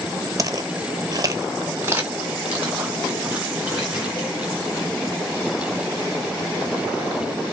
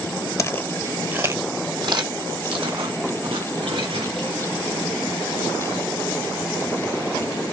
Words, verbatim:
(no speech)